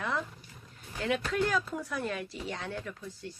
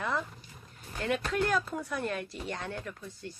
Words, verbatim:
얘는 클리어 풍선이랄지 이 안에를 볼 수 있어요.